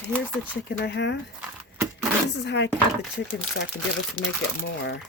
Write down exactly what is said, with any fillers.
Here's the chicken I have. This is how I cut the chicken so I can be able to make it more.